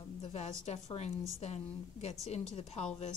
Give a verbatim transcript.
the vas deferens then gets into the pelvis